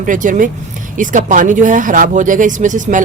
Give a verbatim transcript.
temperature में इसका पानी जो है खराब हो जाएगा, इसमें से स्मेल